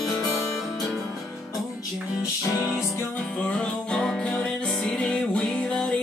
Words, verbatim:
Oh, Jenny, she's going for a walk out in the city. We